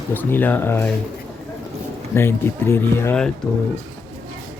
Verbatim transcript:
Tapos nila ay ninety-three real to